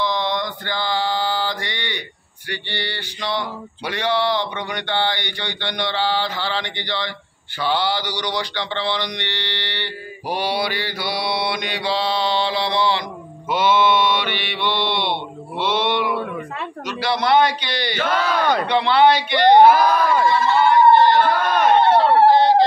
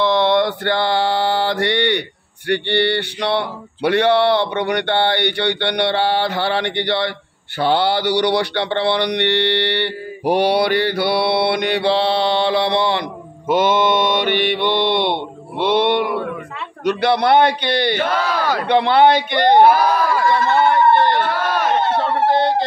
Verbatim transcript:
শ্রী শ্রীকৃষ্ণ বলিয়া প্রভু নিতাই চৈতন্য রাধা রানী কি জয়। সাধু গুরু বৈষ্ণব প্রেমানন্দী হরি ধ্বনি বলমন হরি बोल बोल दुर्गा माँ के दुर्गा माँ के।